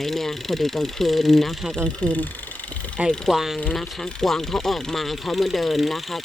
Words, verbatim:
เนี่ยพอดีกลางคืนนะคะกลางคืนไอ้กวางนะคะกวางเขาออกมาเขามาเดินนะคะ